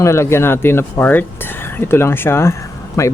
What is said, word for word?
Nalagyan natin na part, ito lang siya.